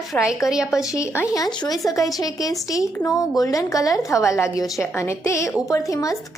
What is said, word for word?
fry કર્યા પછી અહીંયા જોઈ શકાય છે કે સ્ટીકનો ગોલ્ડન કલર થવા લાગ્યો છે અને તે ઉપરથી મસ્ત